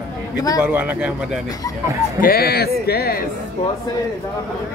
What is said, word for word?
Itu baru anak yang Ahmad Dhani. Guys, guys, pose.